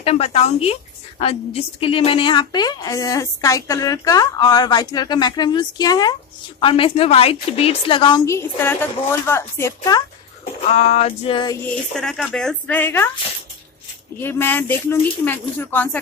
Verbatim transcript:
Item बताऊंगी जिसके लिए मैंने यहाँ पे स्काई कलर का और व्हाइट कलर का मैक्रम यूज किया है और मैं इसमें व्हाइट बीड्स लगाऊंगी इस तरह का गोल शेप का। और ये इस तरह का बेल्स रहेगा, ये मैं देख लूंगी कि मैं मुझे कौन सा